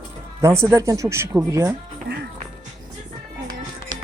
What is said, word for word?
Dans ederken çok şık olur ya.